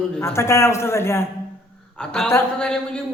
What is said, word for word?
आता काय अवस्था झाली? आता अवस्था झाली म्हणजे